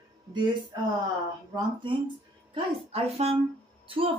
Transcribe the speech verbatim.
these uh, round things. Guys, I found two of